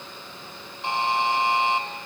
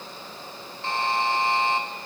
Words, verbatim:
(no speech)